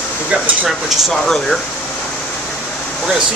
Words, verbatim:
We've got the shrimp, which you saw earlier. We're going to see